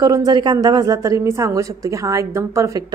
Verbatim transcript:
करून जरी कांदा भाजला तरी मी सांगू शकते की हा एकदम परफेक्ट